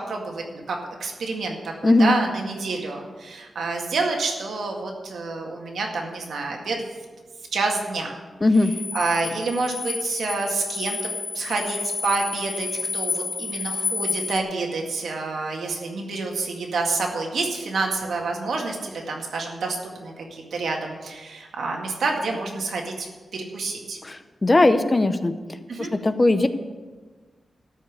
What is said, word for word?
попробовать, ну, как эксперимент такой, Мгм. да, на неделю, а, сделать, что вот, э, у меня там, не знаю, обед в в час дня. Мгм. А, или, может быть, а, с кем-то сходить пообедать, кто вот именно ходит обедать, а, если не берется еда с собой. Есть финансовая возможность или там, скажем, доступные какие-то рядом, а, места, где можно сходить перекусить? Да, есть, конечно. Слушай, Мгм. такую идею